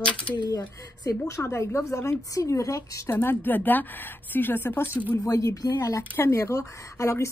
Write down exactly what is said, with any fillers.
Ces, euh, ces beaux chandails-là, vous avez un petit lurex justement dedans, si je ne sais pas si vous le voyez bien à la caméra. Alors,